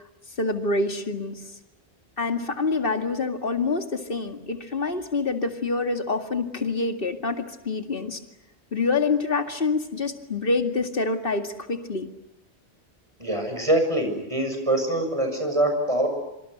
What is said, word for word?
celebrations, and family values are almost the same. It reminds me that the fear is often created, not experienced. Real interactions just break the stereotypes quickly. Yeah, exactly. These personal connections are powerful.